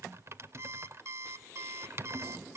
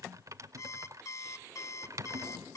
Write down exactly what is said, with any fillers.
(no speech)